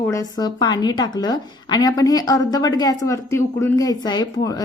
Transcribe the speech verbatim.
थोडंसं पाणी टाकलं आणि आपण हे अर्धवट गॅसवरती उकडून घ्यायचं आहे.